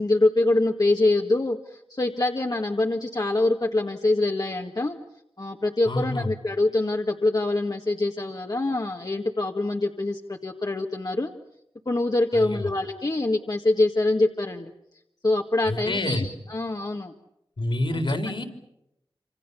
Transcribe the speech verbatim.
Single rupee గూడా నువ్వు pay చేయొద్దు. సో, ఇట్లాగే నా నంబర్ నుంచి చాలా వరకు అట్లా మెసేజ్‌లెళ్ళాయంట. ఆహ్, ప్రతి ఒక్కరు అవునా? నన్నిట్లా అడుగుతున్నారు. డబ్బులు కావాలని మెసేజ్ చేసావు గదా! ఏంటి ప్రాబ్లమ్ అని జెప్పేసేసి ప్రతి ఒక్కరు అడుగుతున్నారు. ఇప్పుడు నువ్వు దొరికావు అయ్యో! మళ్ళీ వాళ్ళకి. నీకు మెసేజ్ చేశారని జెప్పారండి. సో, అప్పుడు ఆ అంటే టైంకి ఆ! అవును. మీరు హ్మ్. గాని చెప్పండి.